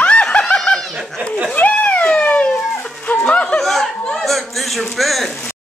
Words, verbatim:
Yay! Look, look, there's your bed.